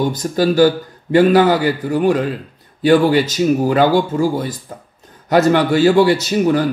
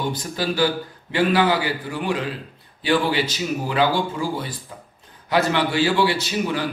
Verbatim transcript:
없었던 듯 명랑하게 들으므를 여복의 친구라고 부르고 있었다. 하지만 그 여복의 친구는